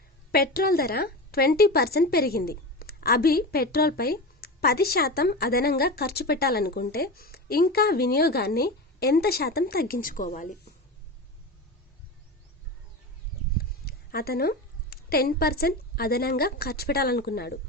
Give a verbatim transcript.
Petrol ధర twenty percent పెరిగింది. అభి పెట్రోల్పై పది శాతం అదనంగా ఖర్చు పెట్టాలనుకుంటే ఇంకా వినియోగాన్ని ఎంత శాతం తగ్గించుకోవాలి? అతను టెన్ పర్సెంట్ అదనంగా ఖర్చు పెట్టాలనుకున్నాడు.